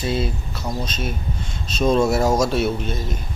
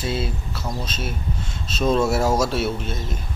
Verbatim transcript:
से खामोशी शोर वगैरह होगा तो ये उड़ जाएगी।